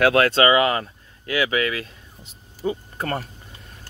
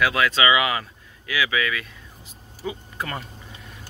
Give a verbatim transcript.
Headlights are on. Yeah, baby. Oop, come on.